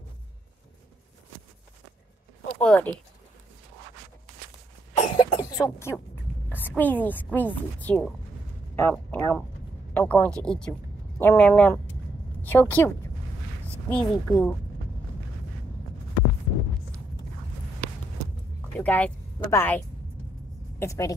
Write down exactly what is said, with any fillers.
เปิดดิ so cute squeezy squeezy chew um um I'm going to eat you yum yum yum so cute squeezy goo you guys bye bye it's pretty